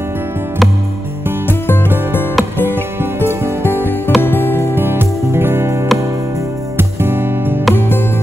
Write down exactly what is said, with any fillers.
(no speech)